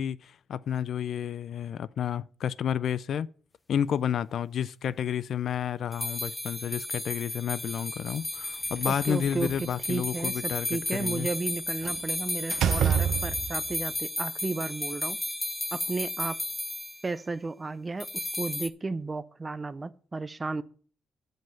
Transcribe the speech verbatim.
अपना जो ये अपना कस्टमर बेस है इनको बनाता हूँ, जिस कैटेगरी से मैं रहा हूँ बचपन से, जिस कैटेगरी से मैं बिलोंग कर रहा हूँ, और बाद ओके में धीरे ओके धीरे ओके बाकी ठीक लोगों है, को भी सब टारगेट ठीक है। मुझे करेंगे। अभी निकलना पड़ेगा, मेरा कॉल आ रहा है, पर जाते जाते आखिरी बार बोल रहा हूँ, अपने आप पैसा जो आ गया है उसको देख के बौखलाना मत, परेशान